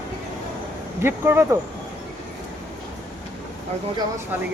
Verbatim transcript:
Gift করবে তো? আর তোমাকে আমার শালি